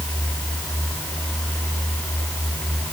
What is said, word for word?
(no speech)